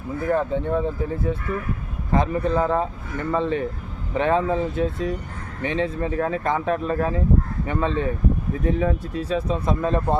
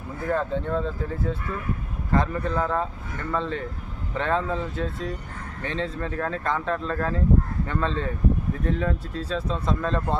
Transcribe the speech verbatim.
ముందుగా ధన్యవాదాలు తెలియజేస్తూ, కార్మికులారా మిమ్మల్ని ప్రయాణాలు చేసి మేనేజ్మెంట్ కానీ కాంట్రాక్టర్లు కానీ మిమ్మల్ని విధుల్లోంచి తీసేస్తాం, సమ్మెలో